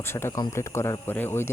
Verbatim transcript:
নকশাটা কমপ্লিট করার পরে ওই